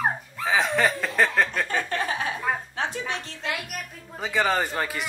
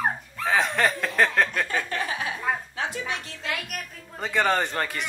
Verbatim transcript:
Not too big either. Look at all these monkeys.